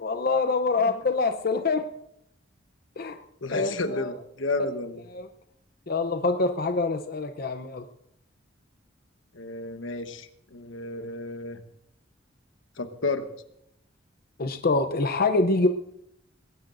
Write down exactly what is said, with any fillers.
والله ينور عبد الله على السلام. الله يسلمك، جامد والله. يلا فكر في حاجة وأنا أسألك يا عم، يلا. آه ماشي. آه فكرت. اشطاط. الحاجة دي